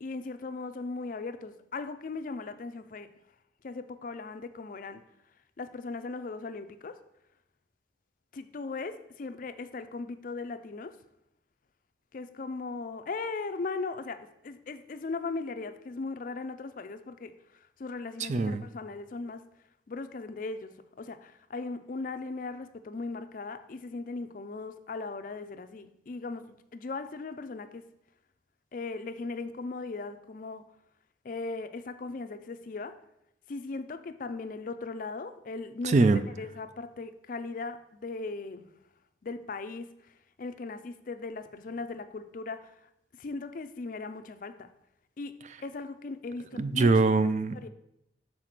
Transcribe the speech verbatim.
y en cierto modo son muy abiertos. Algo que me llamó la atención fue que hace poco hablaban de cómo eran las personas en los Juegos Olímpicos. Si tú ves, siempre está el compito de latinos, que es como, ¡eh, hermano! O sea, es, es, es una familiaridad que es muy rara en otros países porque sus relaciones sí. interpersonales son más bruscas entre ellos. O sea, hay un, una línea de respeto muy marcada y se sienten incómodos a la hora de ser así. Y digamos, yo al ser una persona que es, eh, le genera incomodidad como eh, esa confianza excesiva, sí siento que también el otro lado, el no sí. tener esa parte cálida de, del país en el que naciste, de las personas, de la cultura, siento que sí me haría mucha falta. Y es algo que he visto yo, en la historia.